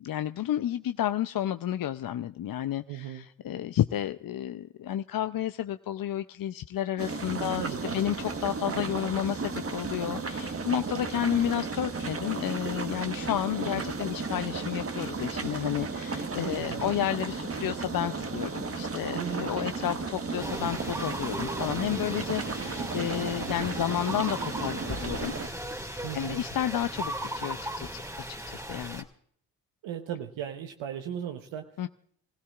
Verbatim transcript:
Yani, bunun iyi bir davranış olmadığını gözlemledim. Yani, Hı hı. eee, işte, eee, hani, kavgaya sebep oluyor ikili ilişkiler arasında, işte, benim çok daha fazla yorulmama sebep oluyor. Bu noktada kendimi biraz törpüledim. Eee, yani, şu an gerçekten iş paylaşımı yapıyoruz eşimle. Hani, eee, o yerleri süpürüyorsa ben siliyorum, işte, eee, o etrafı topluyorsa ben toz alıyorum falan. Hem böylece, eee, yani, zamandan da tasarruf ediyorum Hı hem de hı. işler daha çabuk bitiyor açıkçacı açıkçası yani. Eee, tabii, yani, iş paylaşımı sonuçta Hıh.